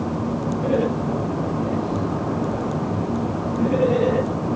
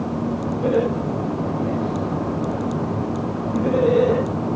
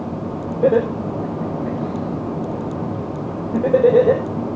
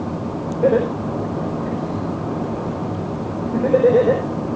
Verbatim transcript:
(no speech)